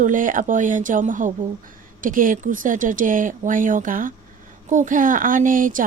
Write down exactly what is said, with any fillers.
ဆိုလဲအပေါ်ရန်ကြောမဟုတ်ဘူးတကယ်ကူးစက်တတ်တဲ့ဝမ်းယောဂကိုခံအားနဲ့